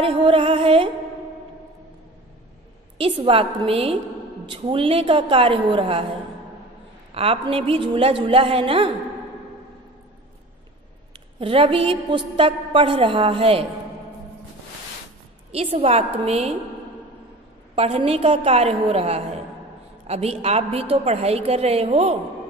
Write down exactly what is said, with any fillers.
हो रहा है। इस वाक्य में झूलने का कार्य हो रहा है। आपने भी झूला झूला है ना। रवि पुस्तक पढ़ रहा है। इस वाक्य में पढ़ने का कार्य हो रहा है। अभी आप भी तो पढ़ाई कर रहे हो।